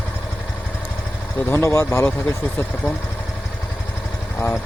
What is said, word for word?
তো ধন্যবাদ, ভালো থাকেন, সুস্থ থাকুন। আর